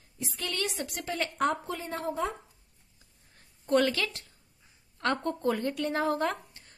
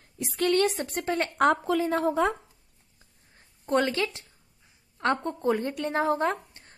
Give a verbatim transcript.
इसके लिए सबसे पहले आपको लेना होगा कोलगेट, आपको कोलगेट लेना होगा।